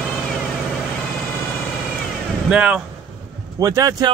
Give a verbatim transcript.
Now, what that tells